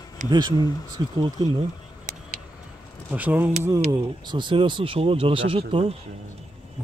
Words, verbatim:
беш миң скидка болот экен да. Машинаңыздын состояниясы ошого жараша жатат да.